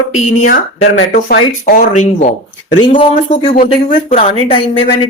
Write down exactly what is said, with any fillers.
Taenia, dermatophytes और ringworm. Ringworm इसको क्यों बोलते हैं? क्योंकि पुराने टाइम में मैंने